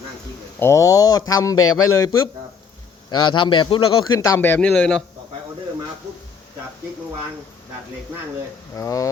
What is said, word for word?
นั่งคิดเลยอ๋อทำแบบไว้เลยปุ๊บอ่าทำแบบปุ๊บแล้วก็ขึ้นตามแบบนี้เลยเนาะต่อไปออเดอร์มาปุ๊บจับจิ๊กมาวางดัดเหล็กนั่งเลยอ๋อ